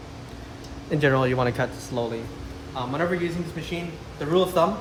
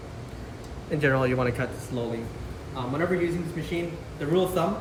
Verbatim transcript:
In general, you want to cut slowly. Um, whenever you're using this machine, the rule of thumb